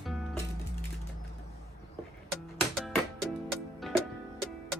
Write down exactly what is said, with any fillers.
(no speech)